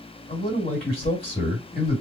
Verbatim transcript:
A little like yourself, sir, in the